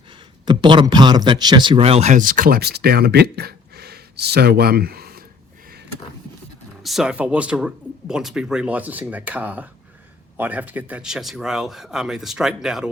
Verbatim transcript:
The bottom part of that chassis rail has collapsed down a bit. So, um, so if I was to re- want to be relicensing that car, I'd have to get that chassis rail um, either straightened out or